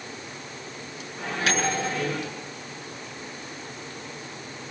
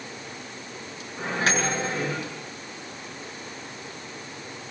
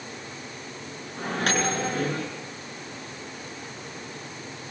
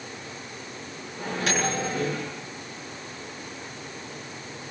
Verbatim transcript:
(no speech)